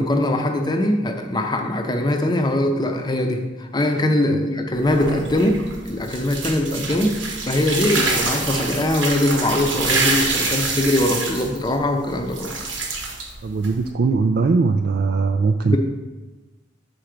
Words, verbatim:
مقارنة مع حد تاني، مع مع أكاديمية تانية، هقول لك لا هي دي أيا كان اللي الأكاديمية بتقدمه، الأكاديمية التانية بتقدمه، فهي دي اللي عارفة فجأة، وهي دي المعروفة، وهي دي اللي الناس بتجري ورا الطلاب بتوعها والكلام ده كله. طب ودي بتكون اونلاين ولا ممكن